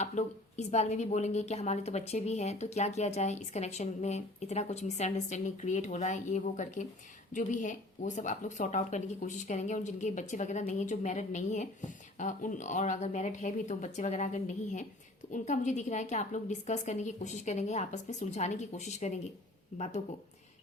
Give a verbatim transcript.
आप लोग इस बारे में भी बोलेंगे कि हमारे तो बच्चे भी हैं, तो क्या किया जाए इस कनेक्शन में, इतना कुछ मिसअंडरस्टैंडिंग क्रिएट हो रहा है, ये वो करके जो भी है वो सब आप लोग सॉर्ट आउट करने की कोशिश करेंगे। और जिनके बच्चे वगैरह नहीं है, जो मैरिड नहीं है उन, और अगर मैरिड है भी तो बच्चे वगैरह अगर नहीं है तो उनका मुझे दिख रहा है कि आप लोग डिस्कस करने की कोशिश करेंगे, आपस में सुलझाने की कोशिश करेंगे बातों को,